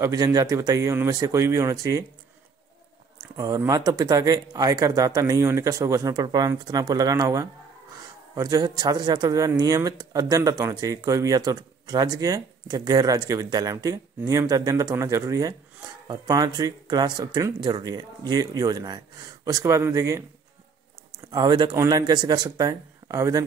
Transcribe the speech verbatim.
अभी जनजाति बताइए, उनमें से कोई भी होना चाहिए। और माता पिता के आयकर दाता नहीं होने का स्वघोषणा प्रमाण पत्र आपको लगाना होगा। और जो है छात्र छात्रा जो है नियमित अध्ययनरत होना चाहिए, कोई भी या तो राज्य के या गैर राज्य के विद्यालय में, ठीक है, नियमित अध्ययनरत होना जरूरी है। और पांचवी क्लास उत्तीर्ण जरूरी है, ये योजना है। उसके बाद में देखिए आवेदक ऑनलाइन कैसे कर सकता है। आवेदन